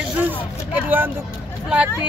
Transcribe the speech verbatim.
Jesus Eduardo Plati